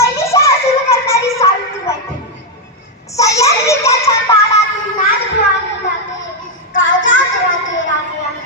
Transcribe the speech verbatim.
पहिली शाळा सुरू करणारी सावित्रीबाई. सह्याद्रीच्या छटाडातील नाद ध्वनी गाते, काळजात राहते रागे